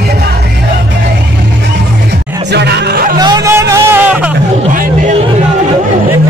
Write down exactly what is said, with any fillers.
No, no, no!